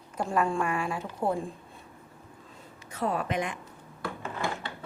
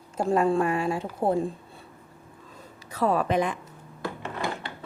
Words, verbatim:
กำลังมานะทุกคนขอไปแล้ว